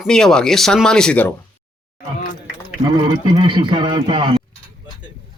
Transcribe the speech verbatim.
ಆತ್ಮೀಯವಾಗಿ ಸನ್ಮಾನಿಸಿದರು.